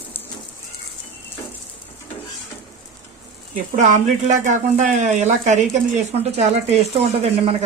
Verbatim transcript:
ఎప్పుడు ఆమ్లెట్ లా కాకుండా ఇలా కర్రీ కింద చేసుకుంటే చాలా టేస్ట్ ఉంటుందండి మనకి.